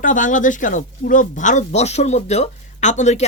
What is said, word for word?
বাংলাদেশ কেন পুরো ভারতবর্ষের মধ্যেও আপনাদেরকে